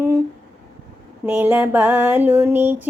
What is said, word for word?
నెలబాలుని